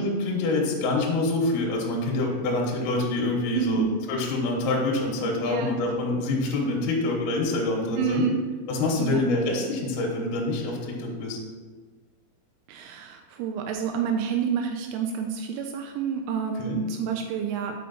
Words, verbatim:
Klingt ja jetzt gar nicht mal so viel. Also, man kennt ja garantiert Leute, die irgendwie so zwölf Stunden am Tag Bildschirmzeit haben und Ja. davon sieben Stunden in TikTok oder Instagram drin sind. Mhm. Was machst du denn in der restlichen Zeit, wenn du dann nicht auf TikTok bist? Puh, also an meinem Handy mache ich ganz, ganz viele Sachen. Okay. Ähm, zum Beispiel, ja